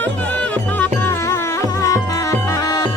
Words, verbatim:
(no speech)